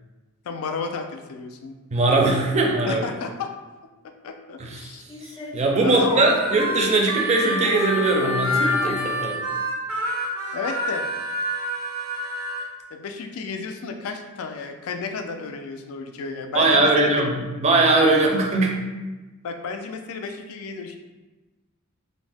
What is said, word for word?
Sen maraba tatili seviyorsun. Maraba. Maraba. Ya bu modda yurt dışına çıkıp beş ülke gezebiliyorum ama. Tek seferde. Evet de. beş ülke geziyorsun da kaç tane, ne kadar öğreniyorsun o ülkeyi? Yani bayağı öğreniyorum. Bayağı öğreniyorum. Bak bence mesela beş ülke geziyorsun.